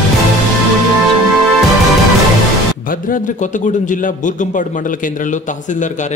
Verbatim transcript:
భద్రాద్రి కొత్తగూడెం జిల్లా బూర్గంపాడు మండల కేంద్రంలో తహసీల్దార్ కార్యాలయం